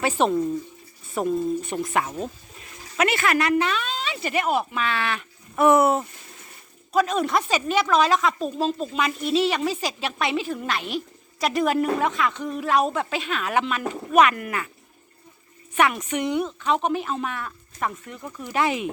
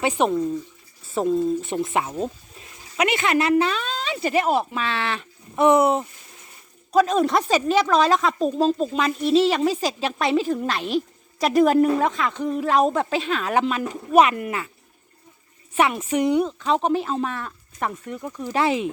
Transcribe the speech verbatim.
ไปส่งส่งส่งเสาวันนี้ค่ะนานๆจะได้ออกมาเออคนอื่นเขาเสร็จเรียบร้อยแล้วค่ะปลูกมงปลูกมันอีนี่ยังไม่เสร็จยังไปไม่ถึงไหนจะเดือนนึงแล้วค่ะคือเราแบบไปหาละมันทุกวันน่ะสั่งซื้อเขาก็ไม่เอามาสั่งซื้อก็คือได้